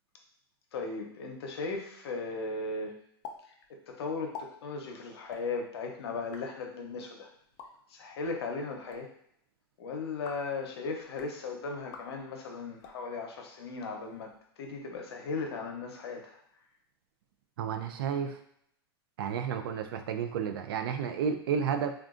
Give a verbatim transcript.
طيب انت شايف آه، التطور التكنولوجي في الحياة بتاعتنا بقى اللي احنا بنلمسه ده سهلت علينا الحياة، ولا شايفها لسه قدامها كمان مثلا حوالي عشر سنين عقبال ما تبتدي تبقى سهلت على الناس حياتها؟ هو انا شايف يعني احنا ما كناش محتاجين كل ده. يعني احنا ايه ايه الهدف